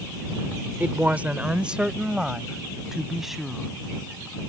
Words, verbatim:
It was an uncertain life, to be sure.